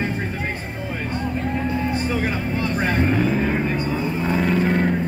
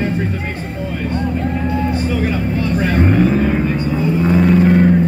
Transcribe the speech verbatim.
That makes some noise. Still got a front wrap on there.